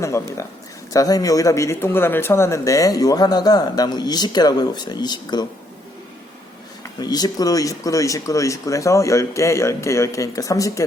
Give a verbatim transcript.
겁니다. 자, 선생님이 여기다 미리 동그라미를 쳐놨는데 요 하나가 나무 이십 개라고 해봅시다. 이십 그루. 이십 그루, 이십 그루, 이십 그루, 이십 그루 해서 열 개, 열 개, 열 개니까 삼십 개